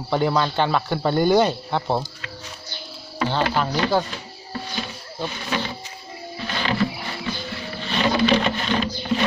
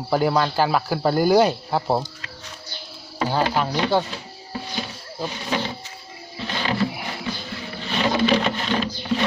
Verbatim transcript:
ปริมาณการหมักขึ้นไปเรื่อยๆครับผมนะฮะทางนี้ก็